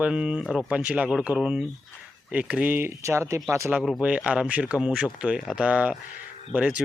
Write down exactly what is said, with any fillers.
पण रोपांची लागवड करून एकरी चार ते पाच लाख रुपये आरामशीर कमवू शकतोय. आता बरेच